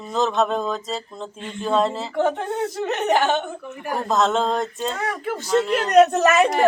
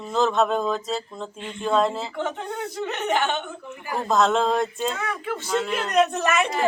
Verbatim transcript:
সুন্দরভাবে হয়েছে, কোনো ত্রুটি হয়নি, খুব ভালো হয়েছে।